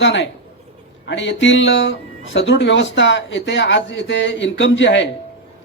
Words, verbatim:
आहे आणि येथील सदृढ व्यवस्था येथे आज येथे इन्कम जी आहे